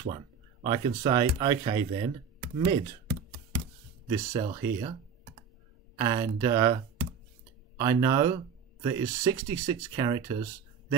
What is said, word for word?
one. I can say, okay then, mid this cell here, and uh, I know there is sixty-six characters